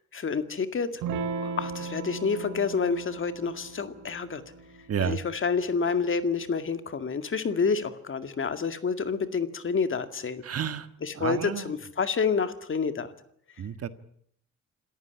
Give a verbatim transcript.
Für 'n Ticket? Ach, das werde ich nie vergessen, weil mich das heute noch so ärgert, weil Ja. ich wahrscheinlich in meinem Leben nicht mehr hinkomme. Inzwischen will ich auch gar nicht mehr. Also, ich wollte unbedingt Trinidad sehen. Ich wollte zum Ah. Fasching nach Trinidad. Mhm, da